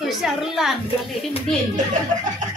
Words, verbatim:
Syarlan, hindi.